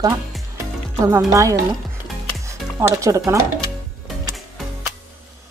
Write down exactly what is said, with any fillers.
കൊടുക്കാം. അത് നന്നായി ഒന്ന് ഉടച്ചെടുക്കണം.